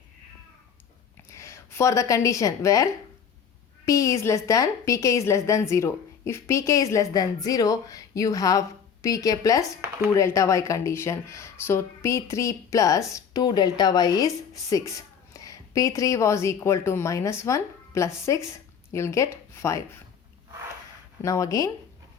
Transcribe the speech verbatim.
For the condition where P is less than, Pk is less than zero. If Pk is less than zero, you have Pk plus two delta y condition. So P three plus two delta y is six. P three was equal to minus one plus six. You'll get five. Now again